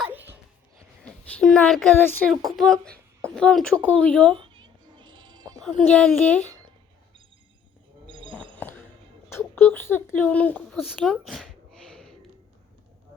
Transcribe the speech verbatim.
Şimdi arkadaşlar kupam kupam çok oluyor. Kupam geldi. Çok yüksekli onun kupasına.